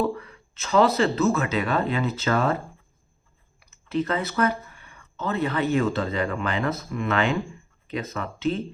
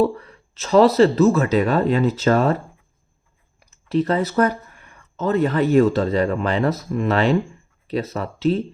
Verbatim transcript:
छः से दो घटेगा यानी चार टी का स्क्वायर, और यहाँ ये उतर जाएगा माइनस नाइन के साथ टी